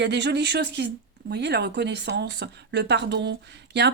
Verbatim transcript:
Il y a des jolies choses qui... Vous voyez, la reconnaissance, le pardon. Il y a un